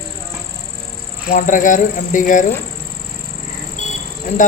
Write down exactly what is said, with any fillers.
owner గారు, ఎండి గారు and